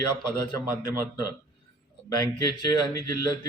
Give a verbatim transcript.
या पदाच्या माध्यमातून बँकेचे आणि जिल्ह्यातील